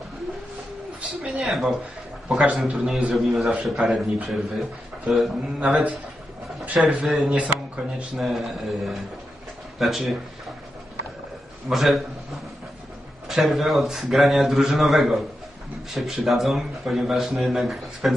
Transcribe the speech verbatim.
W sumie nie, bo po każdym turnieju zrobimy zawsze parę dni przerwy. To nawet przerwy nie są konieczne, yy, znaczy yy, może przerwy od grania drużynowego się przydadzą, ponieważ no jednak spędzamy